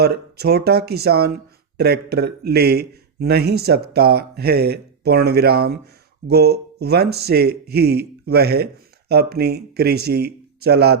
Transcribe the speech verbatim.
और छोटा किसान ट्रैक्टर ले नहीं सकता है, पूर्ण विराम। गोवंश से ही वह अपनी कृषि चलाता